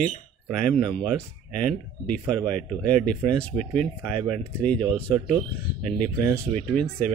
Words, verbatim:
prime numbers and differ by two. Here difference between five and three is also two, and difference between seven